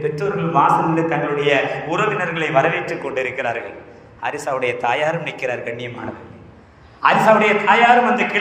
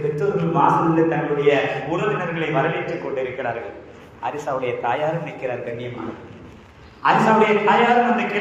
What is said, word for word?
பெற்றோர்கள் வாசலில் தங்களுடைய உறவினர்களை வரவேற்றுக் கொண்டிருக்கிறார்கள். ஆரிசாவுடைய தாயாரும் நிற்கிறார். கண்ணியமாக ஆரிசாவுடைய தாயாரும் அந்த